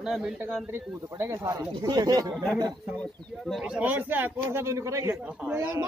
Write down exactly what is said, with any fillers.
ना मिनट का अंदर ही कूद पड़ेगा सारे। कौन सा कौन सा तो नहीं करेंगे।